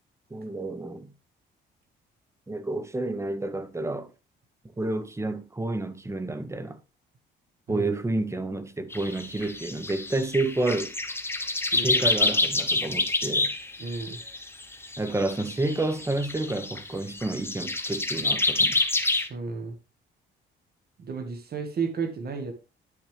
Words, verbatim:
なんだろうな。なんかおしゃれになりたかったら、これを着な、こういうの着るんだみたいな。こういう雰囲気のもの着てこういうの着るっていうのは絶対成功ある、正解があるはずだとか思ってて、うん、だからその正解を探してるから他の人の意見を聞くっていうのはあったかも。うん。でも実際正解ってないや